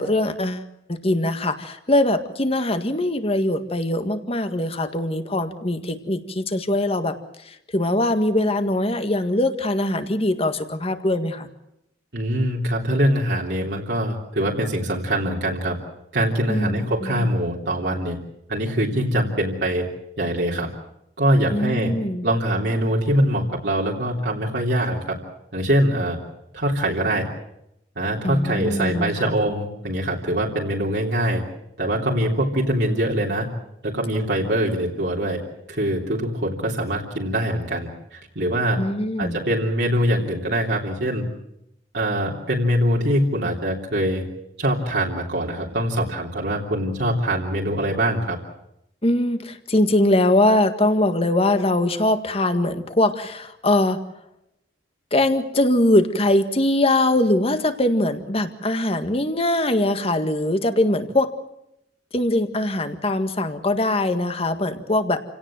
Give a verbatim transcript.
เรื่องอาหารกินน่ะค่ะ เลยแบบกินอาหารที่ไม่มีประโยชน์ไปเยอะมาก ๆ เลยค่ะ ตรงนี้พอมีเทคนิคที่จะช่วยให้เราแบบ ถึงแม้ว่ามีเวลาน้อยอะ ยังเลือกทานอาหารที่ดีต่อสุขภาพด้วยไหมคะ? อืม ครับ ถ้าเรื่องอาหารนี่มันก็ถือว่าเป็นสิ่งสำคัญเหมือนกันครับ การกินอาหารให้ครบ ห้า หมู่ต่อวันเนี่ย อันนี้คือยิ่งจำเป็นไปใหญ่เลยครับ ก็อยาอืกให้ลม องหาเมนูที่มันเหมาะกับเรา แล้วก็ทำไม่ค่อยยากอะครับ อย่างเช่น เอ่อ ทอดไข่ก็ได้ อา ทอือดไข่ใส่ใบชะม อม อย่างงี้ครับ ถือว่าเป็นเมนูง่าย ๆ แต่ว่าก็มีพวกวิตามินเยอะเลยนะ แล้วก็มีไฟเบอร์อยู่ในตัวด้วย คือทุก ๆ คนก็สามารถกินได้เหมือนกัน หรือว่าอือาจจะม เป็นเมนูอย่างอื่นก็ได้ครับ อย่างเช่น อ่า เป็นเมนูที่คุณอาจจะเคยชอบทานมาก่อนน่ะครับ ต้องสอบถามก่อนว่า คุณชอบทานเมนูอะไรบ้างครับ? อืม จริง ๆ แล้วอะ ต้องบอกเลยว่า เราชอบทานเหมือนพวก เอ่อ แกงจืด ไข่เจียว หรือว่าจะเป็นเหมือนแบบอาหารง่าย ๆ อะค่ะ หรือจะเป็นเหมือนพวก จริง ๆ อาหารตามสั่งก็ได้นะคะ เหมือนพวกแบบ